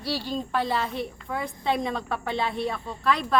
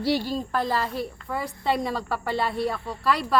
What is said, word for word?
Giging palahi. First time na magpapalahi ako kay Ba.